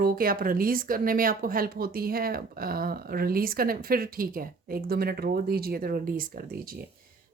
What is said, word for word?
रो के आप रिलीज़ करने में आपको हेल्प होती है, रिलीज़ करने फिर ठीक है, एक दो मिनट रो दीजिए तो रिलीज़ कर दीजिए।